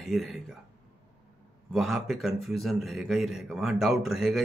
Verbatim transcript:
ही रहेगा, वहाँ पे कंफ्यूजन रहेगा ही रहेगा, वहाँ डाउट रहेगा